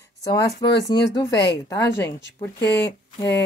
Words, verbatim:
São as florzinhas do velho, tá, gente? Porque é,